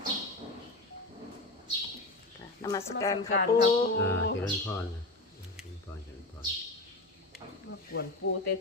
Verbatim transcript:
นมัสการค่ะปูอ่าเจริญพรเจริญพรเจริญพรมากวนปูแต่